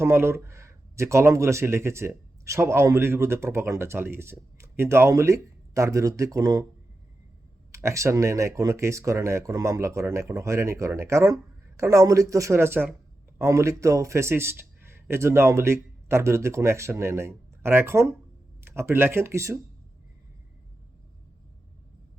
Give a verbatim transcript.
প্রথম আলোর যে কলামগুলো সে লিখেছে সব আওয়ামী লীগের বিরুদ্ধে প্রপাগান্ডা চালিয়েছে, কিন্তু আওয়ামী লীগ তার বিরুদ্ধে কোনো অ্যাকশান নেয় নেয়, কোনো কেস করে নেয়, কোনো মামলা করে নেয়, কোনো হয়রানি করে নেয়। কারণ কারণ আওয়ামী লীগ তো স্বৈরাচার, আওয়ামী লীগ তো ফ্যাসিস্ট, এর জন্য আওয়ামী লীগ তার বিরুদ্ধে কোনো অ্যাকশান নেয় নাই। আর এখন আপনি লেখেন কিছু